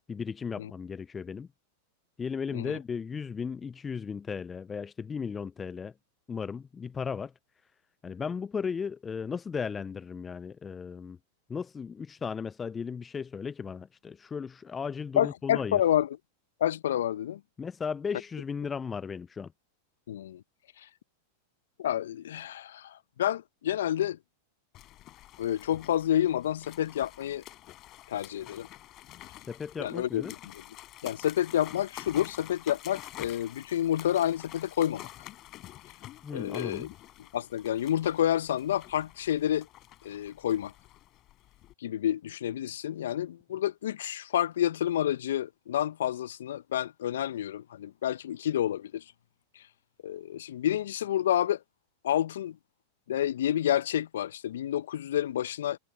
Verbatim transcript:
Bir birikim Hı. yapmam gerekiyor benim. Diyelim Hı hı. elimde bir yüz bin, iki yüz bin T L veya işte bir milyon T L umarım bir para var. Yani ben bu parayı e, nasıl değerlendiririm yani? E, nasıl üç tane mesela diyelim bir şey söyle ki bana işte şöyle şu acil Kaç, durum fonuna kaç para ayır. var dedin? Kaç para var dedin? Mesela Kaç? beş yüz bin liram var benim şu an. Hmm. Ya, ben genelde e, çok fazla yayılmadan sepet yapmayı tercih ederim. Sepet Yani yapmak öyle. nedir? Yani sepet yapmak şudur. Sepet yapmak e, bütün yumurtaları aynı sepete koymamak. E, Hmm, anladım. Aslında yani yumurta koyarsan da farklı şeyleri e, koymak gibi bir düşünebilirsin. Yani burada üç farklı yatırım aracından fazlasını ben önermiyorum. Hani belki bu iki de olabilir. E, şimdi birincisi burada abi altın diye bir gerçek var. İşte bin dokuz yüzlerin başına